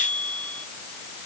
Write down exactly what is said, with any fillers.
(no speech)